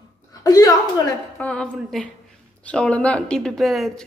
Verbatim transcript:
ஐயோ ஆஃப் பண்ணல ஆ ஆஃப் பண்ணிட்டேன் ஸோ அவ்வளோதான் டீ ப்ரிப்பேர் ஆயிடுச்சு